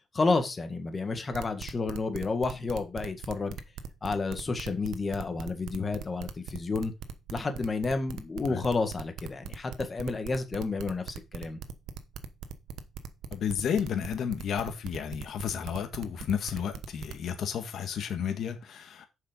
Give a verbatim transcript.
خلاص يعني ما بيعملش حاجة بعد الشغل غير إن هو بيروّح يقعد بقى يتفرّج على السوشيال ميديا أو على فيديوهات أو على التلفزيون لحد ما ينام وخلاص على كده يعني، حتى في أيام الأجازة تلاقيهم بيعملوا نفس الكلام. طب إزاي البني آدم يعرف يعني يحافظ على وقته وفي نفس الوقت ي يتصفح السوشيال ميديا